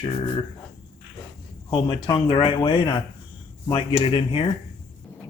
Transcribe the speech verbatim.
Sure, hold my tongue the right way and I might get it in here.